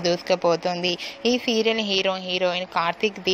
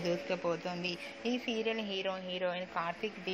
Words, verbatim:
దూసుకుపోతుంది. ఈ serial hero heroine Karthik